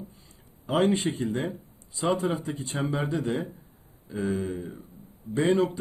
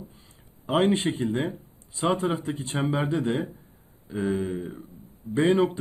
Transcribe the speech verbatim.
Aynı şekilde sağ taraftaki çemberde de e, B nokta